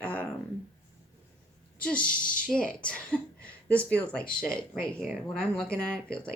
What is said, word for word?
um, just shit. This feels like shit right here. What I'm looking at feels like